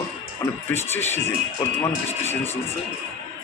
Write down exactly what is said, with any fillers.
মানে বৃষ্টির সিজন, বর্তমান বৃষ্টির সিজন চলছে।